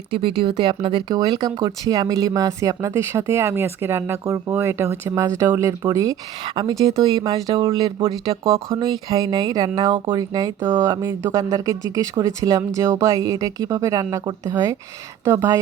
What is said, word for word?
একটি ভিডিওতে আপনাদেরকে ওয়েলকাম করছি। আমি লিমা আছি আপনাদের সাথে। আমি আজকে রান্না করব, এটা হচ্ছে মাছ ডাউলের বড়ি। আমি যেহেতু এই মাছ ডাউলের বড়িটা কখনোই খাই নাই, রান্নাও করি নাই, তো আমি দোকানদারকে জিজ্ঞেস করেছিলাম যে ও ভাই এটা কিভাবে রান্না করতে হয়। তো ভাই